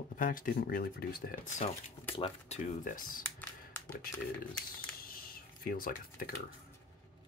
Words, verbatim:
The packs didn't really produce the hits, so it's left to this, which is feels like a thicker